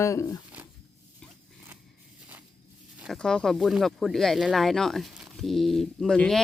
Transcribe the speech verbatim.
เออก็ขอขอบุญขอบคุณเอื่อยหลายๆเนาะที่เมืองแง่